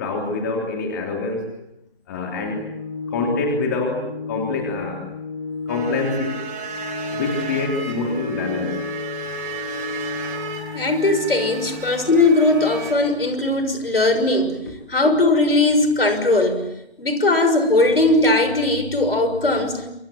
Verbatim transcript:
proud without any arrogance, uh, and content without compli- uh, complacency, which creates emotional balance. At this stage, personal growth often includes learning how to release control because holding tightly to outcomes